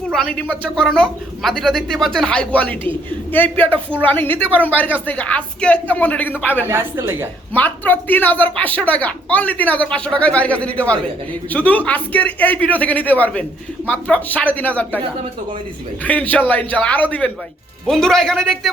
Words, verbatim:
Full running ডিম বাচ্চা করানো, মাদিটা দেখতে পাচ্ছেন হাই কোয়ালিটি। এই পেয়ারটা ফুল রানিং নিতে পারেন বাইরের কাছ থেকে, আজকে এমন রেটে কিন্তু পাবেন না, আজকে লেগে মাত্র তিন হাজার পাঁচশো টাকা, অনলি তিন হাজার পাঁচশো টাকায় বাইরের কাছে নিতে পারবেন, শুধু আজকের এই ভিডিও থেকে নিতে পারবেন মাত্র সাড়ে তিন হাজার টাকা। ইনশাল্লাহ ইনশাল্লাহ আরো দিবেন ভাই। বন্ধুরা এখানে দেখতে